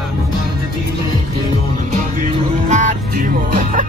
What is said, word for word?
Un attimo.